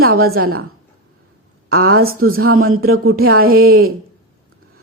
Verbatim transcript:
आवाज आला, आज तुझा मंत्र कुठे आहे?